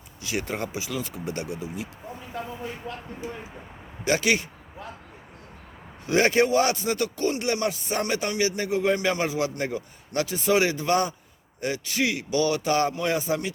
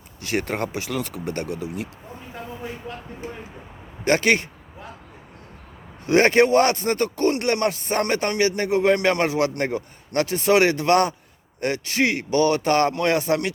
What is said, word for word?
Dzisiaj trochę po śląsku będę gadał, nie? Jakich? No jakie łacne, to kundle masz same, tam jednego gołębia masz ładnego. Znaczy, sorry, dwa, e, trzy, bo ta moja samiczka